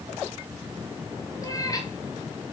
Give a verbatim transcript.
(no speech)